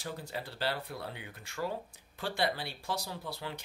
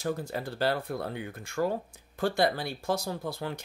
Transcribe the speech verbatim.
tokens enter the battlefield under your control. Put that many plus one plus one